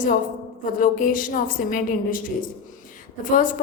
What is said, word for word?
of for the location of cement industries. The first